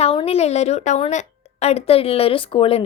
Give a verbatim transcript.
ടൗണിലുള്ളൊരു town അടുത്തുള്ളൊരു സ്കൂളുണ്ട്